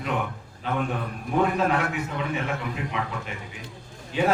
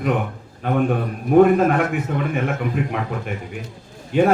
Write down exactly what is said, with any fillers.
ನಾವೊಂದು ಮೂರಿಂದ ನಾಲ್ಕು ದಿವಸ ಒಳಗೆ ಎಲ್ಲ ಕಂಪ್ಲೀಟ್ ಮಾಡ್ಕೊಡ್ತಾ ಇದ್ದೀವಿ.